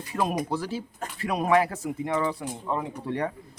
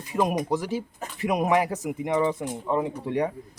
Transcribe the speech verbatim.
firong mung positive firong mai ka sung tini oro sung oro ni putulia